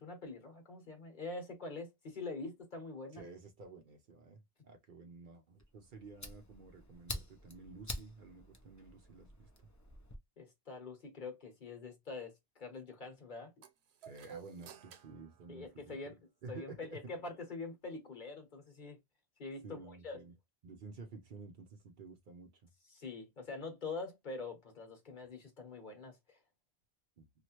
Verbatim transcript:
Una pelirroja, ¿cómo se llama? Ya sé cuál es. Sí, sí, la he visto, está muy buena. Sí, esa está buenísima, ¿eh? Ah, qué bueno. Yo sería como recomendarte también Lucy. A lo mejor también Lucy la has visto. Esta Lucy creo que sí es de esta de Scarlett Johansson, ¿verdad? Sí, ah, bueno, es que sí. Sí, es que soy bien, soy bien pel- es que aparte soy bien peliculero, entonces sí, sí he visto sí, muchas. De, de ciencia ficción, entonces sí te gusta mucho. Sí, o sea, no todas, pero pues las dos que me has dicho están muy buenas.